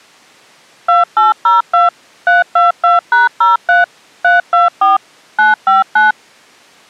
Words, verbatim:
(no speech)